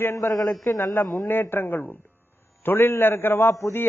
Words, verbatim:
என்பவர்களுக்கு நல்ல முன்னேற்றங்கள் உண்டு. தொழிலில் இருக்கிறவா புதிய